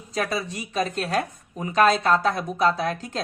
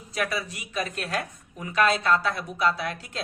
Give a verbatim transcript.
चटर्जी करके है, उनका एक आता है बुक आता है, ठीक है।